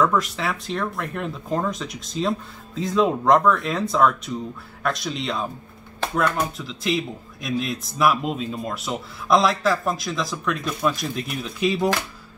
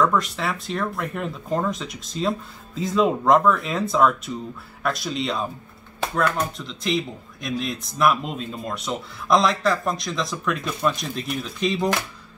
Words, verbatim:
rubber stamps here, right here in the corners that you can see them. These little rubber ends are to actually um, grab onto the table and it's not moving no more. So I like that function. That's a pretty good function. They give you the cable,